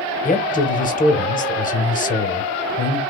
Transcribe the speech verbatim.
Yet did the historians that was in his soul, when